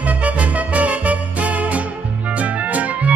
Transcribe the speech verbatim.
(no speech)